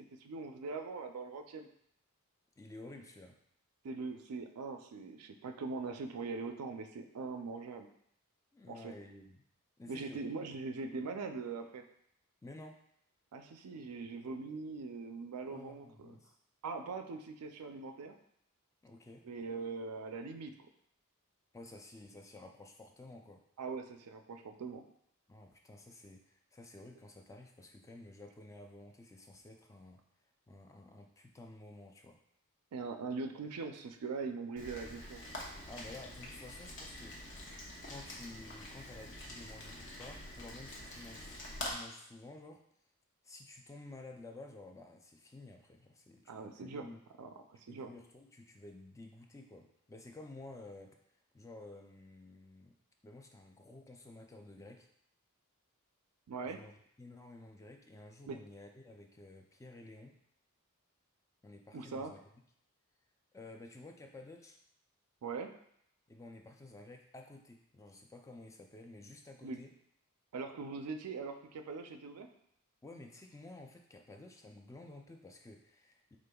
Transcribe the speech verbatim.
C'était celui où on venait avant, là, dans le vingtième. Il est horrible celui-là. C'est le, c'est un, c'est, je sais pas comment on a fait pour y aller autant, mais c'est immangeable, en fait. Ouais. Mais Mais c'est j'étais, moi, j'ai j'ai été malade euh, après. Mais non. Ah si, si, j'ai j'ai vomi, euh, mal au ventre. euh. Oh. Ah, pas intoxication alimentaire, Ok. mais euh, à la limite, quoi. Ouais, ça s'y ça s'y rapproche fortement, quoi. Ah ouais, ça s'y rapproche fortement. Ah putain, ça c'est ça c'est horrible quand ça t'arrive parce que quand même le japonais à volonté c'est censé être un, un, un- un putain de moment, tu vois. Et un, un lieu de confiance, parce que là, ils m'ont brisé la confiance. Ah bah là, de toute façon, je pense que quand tu quand t'as l'habitude de manger quelque part, genre même si tu manges, si tu manges souvent, genre, si tu tombes malade là-bas, genre bah c'est fini après, genre, c'est, tu Ah peux ouais, c'est plus dur. y, Alors, tu c'est peux plus dur. y retourner, tu, tu vas être dégoûté quoi. Bah c'est comme moi, euh, genre, euh, bah moi j'étais un gros consommateur de grec, je Ouais. mangeais énormément de grec, et un jour on y Mais est allé avec euh, Pierre et Léon, on est où parti dans un ça? grec. Euh, bah tu vois Cappadoce, Ouais. et ben on est parti dans un grec à côté, genre je sais pas comment il s'appelle, mais juste à Mais côté. alors que vous étiez, alors que Cappadoce était ouvert? Ouais mais tu sais que moi en fait Cappadoce ça me glande un peu parce que